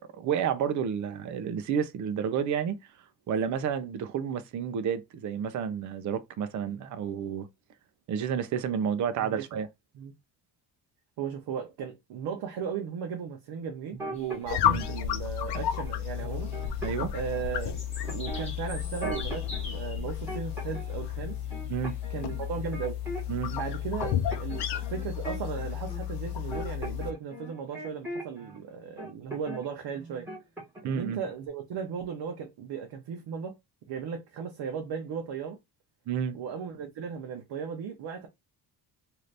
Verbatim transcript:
وقع برضه ال السيريس للدرجة دي يعني، والّا مثلًا بدخول ممثلين جداد زي مثلًا The Rock مثلًا أو Jason Statham الموضوع اتعدل شوية؟ إمم. هو شوف هو كان نقطة حلوة أوي إن هم جابوا ممثلين جامدين ومعروفين في الأكشن يعني عمومًا. أيوه. آآ وكان فعلًا اشتغلوا لغاية ما وصلوا السيزون السادس أو الخامس. إمم. كان الموضوع جامد أوي. إمم. بعد كده الفكرة أصلًا اللي حصل حتى جيسون دول يعني بدأوا يتنفذوا الموضوع شوية لما حصل اللي هو الموضوع الخيال شوية. إن إمم، أنت إمم. زي ما قُلت لك برضه إن هو كان ب كان في في مرة جايبين لك خمس سيارات باين جوّه طيارة، إمم. وقاموا منزلينها من الطيارة دي وقعت